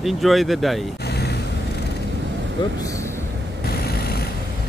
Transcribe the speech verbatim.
enjoy the day. Oops.